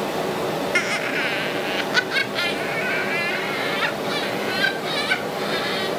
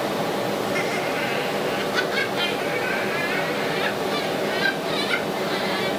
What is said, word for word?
(no speech)